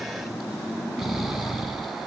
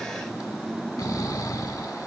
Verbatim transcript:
(no speech)